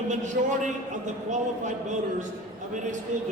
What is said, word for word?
The majority of the qualified voters of any school